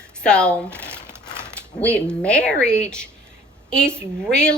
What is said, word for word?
So with marriage, it's really